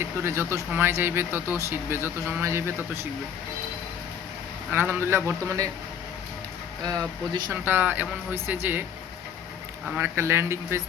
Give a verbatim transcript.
সেক্টরে যত সময় যাইবে তত শিখবে, যত সময় যাইবে তত শিখবে। আর আলহামদুলিল্লাহ বর্তমানে পজিশনটা এমন হয়েছে যে আমার একটা ল্যান্ডিং পেজ